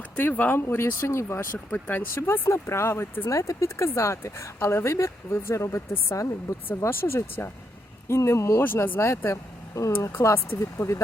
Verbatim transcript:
вам у рішенні ваших питань, щоб вас направити, знаєте, підказати. Але вибір ви вже робите самі, бо це ваше життя. І не можна, знаєте, класти відповідальність